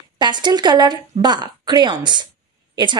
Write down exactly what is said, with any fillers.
Pastel colour বা crayons. এছাড়া